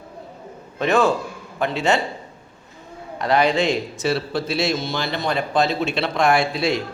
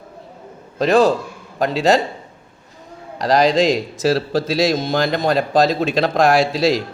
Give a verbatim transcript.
ഒരു പണ്ഡിതൻ, അതായത് ചെറുപ്പത്തിൽ ഉമ്മാൻ്റെ മുലപ്പാൽ കുടിക്കണ പ്രായത്തിൽ